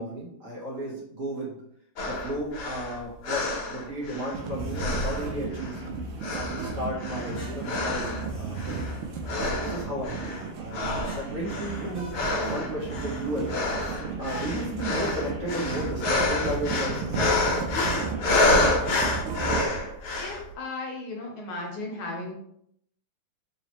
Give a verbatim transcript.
morning. I always go with the flow, uh, what the day demands from me, and accordingly I choose uh, to start my you know, start, uh, this is how I am. Uh, that brings me to one question for you. And, uh, do you feel more connected and more respected by your choices? If I, you know, imagine having